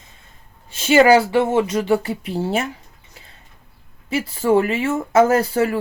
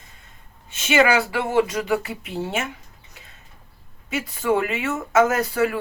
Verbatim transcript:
Ще раз доводжу до кипіння, підсолюю, але солю